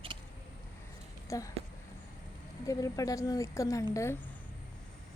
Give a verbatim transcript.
ഇതേപോലെ പടർന്ന് നിൽക്കുന്നുണ്ട്.